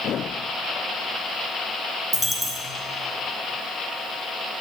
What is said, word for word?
(no speech)